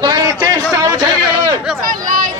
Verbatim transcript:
来介绍成员。